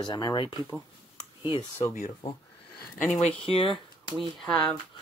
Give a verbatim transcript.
Am I right, people? He is so beautiful. Anyway, here we have